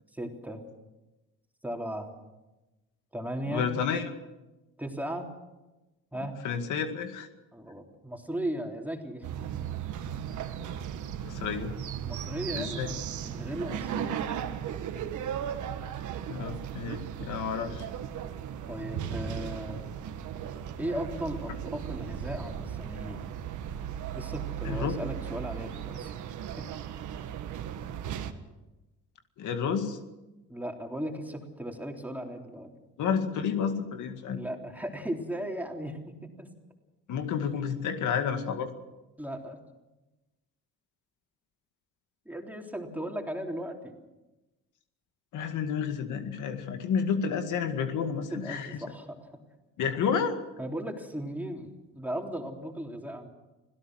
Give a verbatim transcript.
ستة، سبعة، تمانية، بريطانية. تسعة. ها. فرنسية طيب. غلط. مصرية يا زكي. مصرية. مصرية يا ازاي؟ ابني. اوكي لا معرفش. طيب آه، ايه افضل اطراف الغذاء على السمين؟ لسه كنت الرز. بسألك سؤال عليها دلوقتي. الرز. لا بقول لك لسه كنت بسألك سؤال عليها دلوقتي. ظهرت التوليب قصدك ولا ايه مش عارف. لا ازاي يعني؟ ممكن تكون بتتاكل عادي انا مش عارفها. لا يا ابني لسه كنت بقول لك عليها دلوقتي. راحت من دماغي صدقني مش عارف، اكيد مش دوت القز يعني مش بياكلوها بس مثلا. الأز صح. بياكلوها؟ انا بقول لك السمين ده افضل اطباق الغذاء عندك.